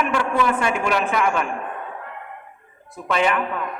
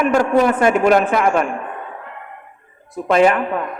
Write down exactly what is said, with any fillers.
berpuasa di bulan Sya'ban. Supaya apa?